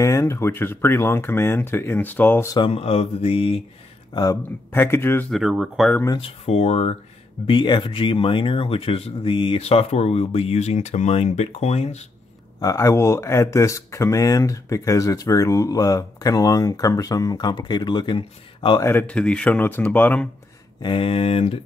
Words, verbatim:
command, which is a pretty long command to install some of the uh, packages that are requirements for B F G Miner, which is the software we will be using to mine Bitcoins. Uh, I will add this command because it's very uh, kind of long, cumbersome, and complicated looking. I'll add it to the show notes in the bottom, and